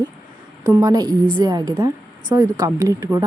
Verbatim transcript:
ತುಂಬಾ ಈಸಿ ಆಗಿದೆ. ಸೊ ಇದು ಕಂಪ್ಲೀಟ್ ಕೂಡ